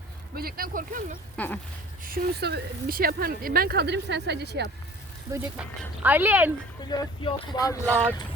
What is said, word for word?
Böcekten korkuyor musun? Hı. Şu Mustafa bir şey yapar. Ben kaldırayım sen sadece şey yap. Böcek. Aylin. Yok yok vallahi.